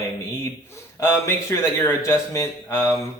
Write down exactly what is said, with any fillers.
I need. Uh, make sure that your adjustment um,